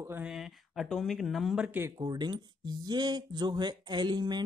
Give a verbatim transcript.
atomic number के according ये जो है एलिमेंट